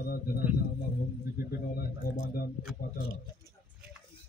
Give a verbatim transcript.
Jenazah almarhum dipimpin oleh Komandan Upacara.